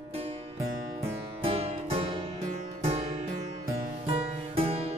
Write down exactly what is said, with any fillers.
(no speech)